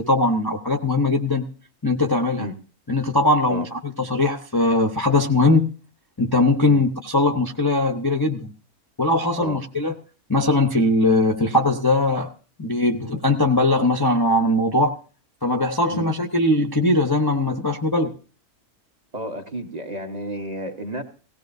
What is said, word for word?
طبعًا أو حاجات مهمة جدًا إن أنت تعملها، إمم. لإن أنت طبعًا لو مش آه. عامل تصاريح في في حدث مهم، أنت ممكن تحصل لك مشكلة كبيرة جدًا، ولو حصل آه. مشكلة مثلًا في ال في الحدث ده ب بتبقى أنت مبلّغ مثلًا عن الموضوع، فما بيحصلش إمم. مشاكل كبيرة زي ما ما تبقاش مبلّغ. آه أكيد، ي يعني الن